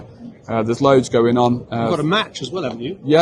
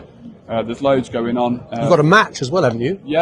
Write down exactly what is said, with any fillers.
Uh, there's loads going on. Uh, You've got a match as well, haven't you? Yeah.